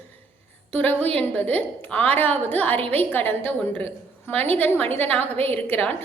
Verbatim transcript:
துறவு என்பது ஆறாவது அறிவை கடந்த ஒன்று. மனிதன் மனிதனாகவே இருக்கிறான்.